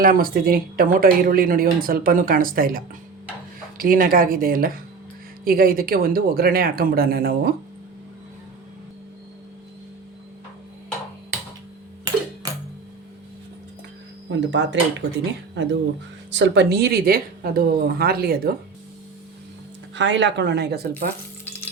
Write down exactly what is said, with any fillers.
ಎಲ್ಲ ಮಸ್ತಿದ್ದೀನಿ. ಟೊಮೊಟೊ ಈರುಳ್ಳಿ ನೋಡಿ ಒಂದು ಸ್ವಲ್ಪನೂ ಕಾಣಿಸ್ತಾ ಇಲ್ಲ, ಕ್ಲೀನಾಗಿ ಆಗಿದೆ ಎಲ್ಲ. ಈಗ ಇದಕ್ಕೆ ಒಂದು ಒಗ್ಗರಣೆ ಹಾಕೊಂಬಿಡೋಣ ನಾವು. ಒಂದು ಪಾತ್ರೆ ಇಟ್ಕೋತೀನಿ, ಅದು ಸ್ವಲ್ಪ ನೀರಿದೆ, ಅದು ಹಾರಲಿ. ಅದು ಆಯಿಲ್ ಹಾಕೊಳ್ಳೋಣ ಈಗ ಸ್ವಲ್ಪ.